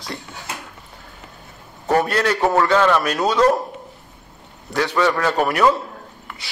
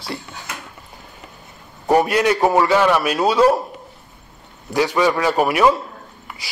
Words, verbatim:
¿Sí? ¿Conviene comulgar a menudo después de la primera comunión?